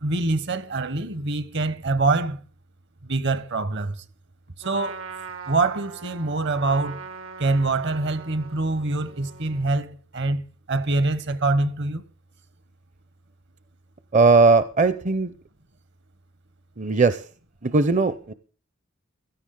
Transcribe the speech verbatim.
we listen early, we can avoid bigger problems. So, what you say more about, can water help improve your skin health and appearance according to you? Uh, I think mm, yes, because you know